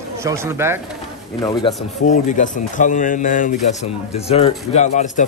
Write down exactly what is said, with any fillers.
Show us in the back. You know, we got some food, we got some coloring, man. We got some dessert. We got a lot of stuff